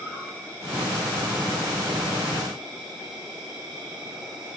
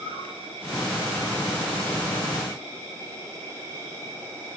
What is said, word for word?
(no speech)